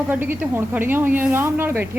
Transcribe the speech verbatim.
ਗੱਡੀ ਕਿਤੇ ਹੁਣ ਖੜੀਆਂ ਹੋਈਆਂ ਆਰਾਮ ਨਾਲ ਬੈਠੇ